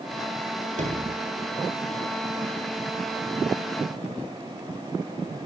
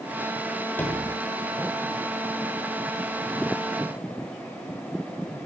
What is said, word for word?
(no speech)